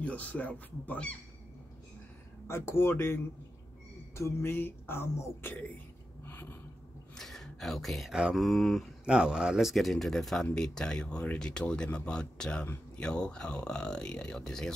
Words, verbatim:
yourself, but according to me, I'm okay. Okay. Um. Now uh, let's get into the fun bit. Uh, you've already told them about um, your uh, your disease.